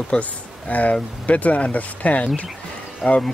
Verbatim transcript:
Of course, uh, better understand um,